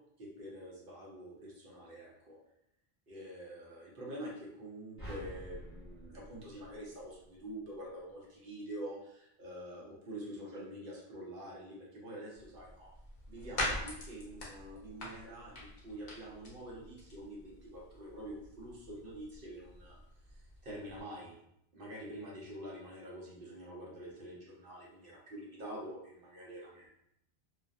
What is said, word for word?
che per svago personale, ecco. Eh, il problema è che comunque mh, appunto sì, magari stavo su YouTube, guardavo molti video eh, oppure sui social media a scrollare lì, perché poi adesso sai, no, viviamo anche in, in un'era in cui abbiamo nuove notizie ogni ventiquattro ore, proprio un flusso di notizie che non termina mai. Magari prima dei cellulari non era così, bisognava guardare il telegiornale, quindi era più limitato e magari era meno.